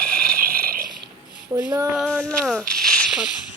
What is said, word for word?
Wala na.